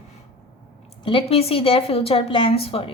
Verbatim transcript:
Let me see their future plans for you.